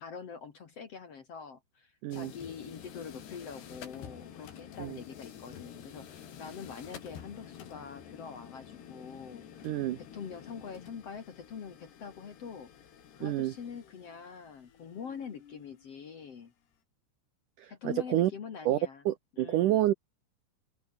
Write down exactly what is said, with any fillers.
발언을 엄청 세게 하면서 자기 음. 인지도를 높이려고 그렇게 했다는 음. 얘기가 있거든요. 그래서 나는 만약에 한덕수가 들어와가지고 음. 대통령 선거에 참가해서 대통령이 됐다고 해도 그 음. 아저씨는 그냥 공무원의 느낌이지 맞아, 대통령의 공, 느낌은 어, 아니야. 음. 공무원